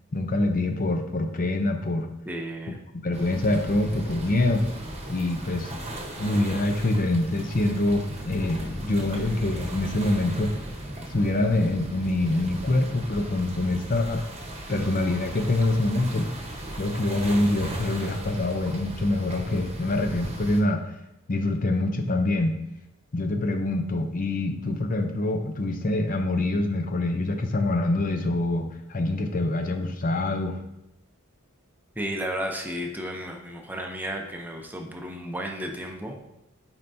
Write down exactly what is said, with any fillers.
Nunca les dije por, por pena, por, por Sí. vergüenza de pronto, por miedo. Y pues lo hubiera hecho diferente siendo eh, yo el que en ese momento estuviera en, en mi, en mi cuerpo, pero con, con esta personalidad que tengo en ese momento. Creo que hubiera, hubiera hubiera pasado mucho mejor, aunque no me arrepiento, pero nada, disfruté mucho también. Yo te pregunto, ¿y tú, por ejemplo, tuviste amoríos en el colegio, ya que estamos hablando de eso, alguien que te haya gustado? Sí, la verdad sí, tuve mi mi mejor amiga que me gustó por un buen de tiempo.